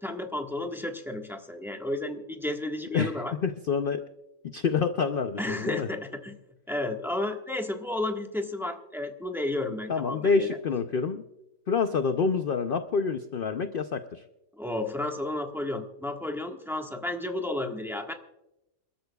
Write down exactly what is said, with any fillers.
pembe pantolonla dışarı çıkarım şahsen. Yani o yüzden bir cezbedici bir yanı da var. Sonra içeri atarlar diyorsun, değil mi? Evet ama neyse bu olabilitesi var. Evet bunu da eliyorum ben. Tamam, B şıkkını okuyorum. Fransa'da domuzlara Napolyon ismi vermek yasaktır. O Fransa'da Napolyon. Napolyon Fransa. Bence bu da olabilir ya. Ben